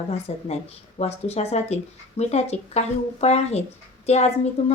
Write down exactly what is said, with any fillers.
भासत नाही. वास्तुशास्त्रातील मिठाचे काही उपाय आहेत ते आज मी तुम्हाला